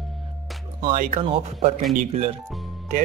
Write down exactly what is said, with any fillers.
icon of perpendicular.